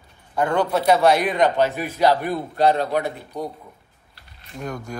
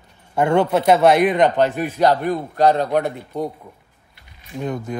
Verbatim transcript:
A roupa estava aí, rapaz, eu já abri o cara agora de pouco. Meu Deus.